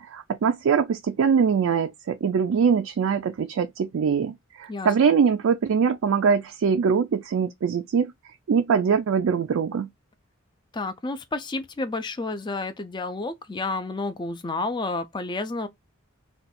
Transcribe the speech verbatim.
Атмосфера постепенно меняется, и другие начинают отвечать теплее. Со Ясно. временем твой пример помогает всей группе ценить позитив и поддерживать друг друга. Так, ну спасибо тебе большое за этот диалог. Я много узнала полезного.